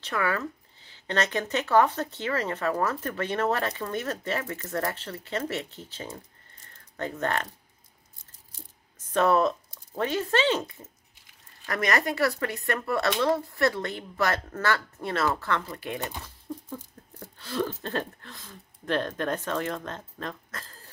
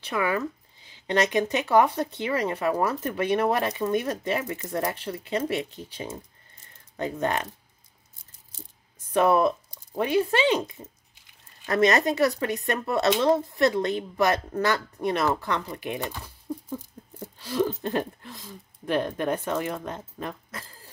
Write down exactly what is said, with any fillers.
charm. And I can take off the keyring if I want to, but you know what? I can leave it there because it actually can be a keychain like that. So, what do you think? I mean, I think it was pretty simple, a little fiddly, but not, you know, complicated. Did, did I sell you on that? No?